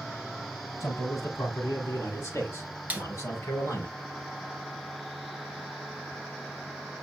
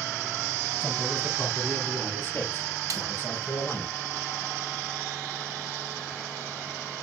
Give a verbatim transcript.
Temple is the property of the United States, not of South Carolina.